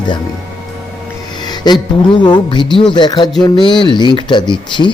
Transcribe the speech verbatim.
দামি। এই পুরো ভিডিও দেখার জন্যে লিঙ্কটা দিচ্ছি।